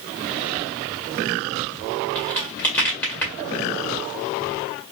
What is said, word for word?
(no speech)